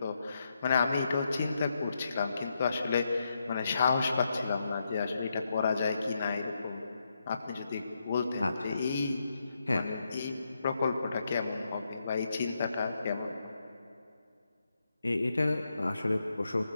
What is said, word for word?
তো মানে আমি এটাও চিন্তা করছিলাম কিন্তু আসলে মানে সাহস পাচ্ছিলাম না যে আসলে এটা করা যায় কিনা এরকম। আপনি যদি একটু বলতেন যে আচ্ছা। এই হ্যাঁ, মানে হ্যাঁ। এই প্রকল্পটা কেমন হবে বা এই চিন্তাটা কেমন হবে? এ এটা আসলে প্রসব